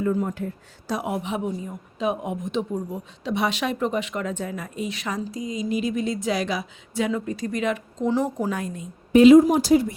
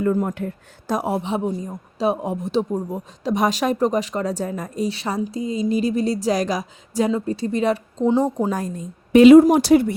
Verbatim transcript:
বেলুড় মঠের তা অভাবনীয়, তা অভূতপূর্ব, তা ভাষায় প্রকাশ করা যায় না। এই শান্তি, এই নিরিবিলির জায়গা যেন পৃথিবীর আর কোনো কোনায় নেই। বেলুড় মঠের